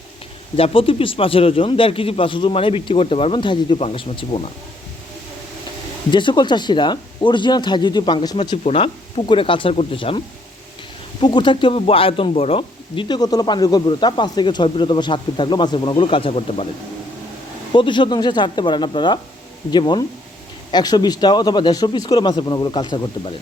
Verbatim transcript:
যা প্রতি পিস মাছের ওজন দেড় কেজি প্লাস ওজন মানে বিক্রি করতে পারবেন থাই জাতীয় পাঙ্গাস মাছের পোনা। যে সকল চাষিরা অরিজিনাল থাই জাতীয় পাঙ্গাস মাছের পোনা পুকুরে কালচার করতে চান, পুকুর থাকতে হবে আয়তন বড়, দ্বিতীয় কথা হলো পানির গভীরতা পাঁচ থেকে ছয় ফিট অথবা সাত ফিট থাকলেও মাছের পোনাগুলো কালচার করতে পারেন। প্রতি শতাংশে ছাড়তে পারেন আপনারা, যেমন একশো বিশটা অথবা দেড়শো পিস করে মাছের পোনাগুলো কালচার করতে পারেন।